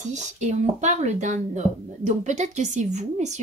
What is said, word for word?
Et on nous parle d'un homme. Donc peut-être que c'est vous, messieurs.